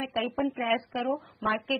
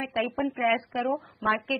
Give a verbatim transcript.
કંઈ પણ પ્રયાસ કરો, માર્કેટ